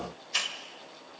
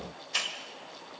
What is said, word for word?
(no speech)